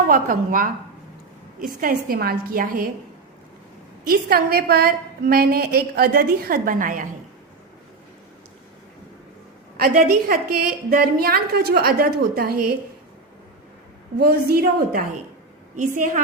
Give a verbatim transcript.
हुआ कंगवा, इसका इस्तेमाल किया है। इस कंगवे पर मैंने एक अददी खत बनाया है। अददी खत के दरमियान का जो अदद होता है वो जीरो होता है, इसे हम